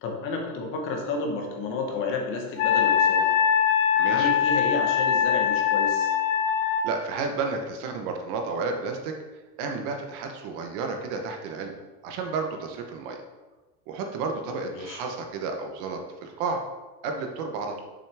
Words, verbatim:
طب أنا كنت بافكر أستخدم برطمانات أو علب بلاستيك بدل الإزازات، ماشي. أعمل فيها إيه عشان الزرع يعيش كويس؟ لأ، في حالة بقى إنك تستخدم برطمانات أو علب بلاستيك، اعمل بقى فتحات صغيرة كده تحت العلبة عشان برضه تصريف المَيّة، وحُط برضه طبقة ماشي. حصى كده أو زلط في القاع قبل التربة على طول.